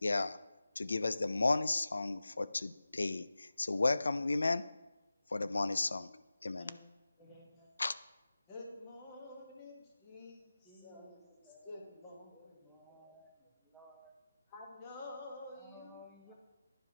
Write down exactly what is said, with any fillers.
Yeah, to give us the morning song for today. So welcome, women, for the morning song. Amen. Good morning, Jesus. Good morning, Lord. I know you.